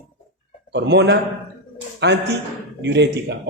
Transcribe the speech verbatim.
hormona antidiurética.